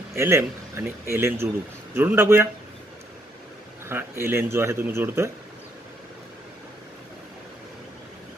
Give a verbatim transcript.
L M आणि L N जोडू, जोडून टाकूया। हा एल एन जो आहे तुम्ही जोडतोय,